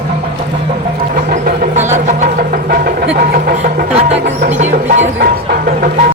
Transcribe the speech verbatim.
நல்லா இருக்கும். தாத்தாக்கு பிடிக்கவே பிடிக்காது.